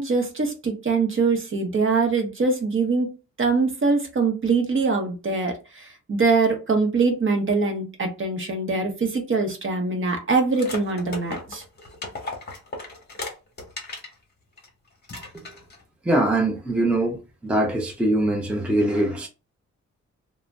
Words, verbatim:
just a stick and jersey. They are just giving themselves completely out there. Their complete mental and attention, their physical stamina, everything on the match. Yeah, and you know that history you mentioned really hits